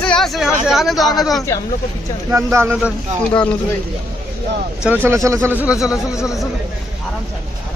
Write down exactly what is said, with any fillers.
यहाँ से यहाँ से आने दो आने दो हम लोग को पीछे आने दो आने दो आने दो चलो चलो चलो चलो चलो चलो चलो चलो चलो आराम से।